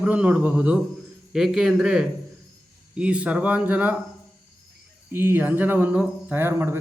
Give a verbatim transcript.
ನೋಡಬಹುದು. ಏಕೆ ಅಂದರೆ ಈ ಸರ್ವಾಂಜನ ಈ ಅಂಜನವನ್ನು ತಯಾರು ಮಾಡಬೇಕು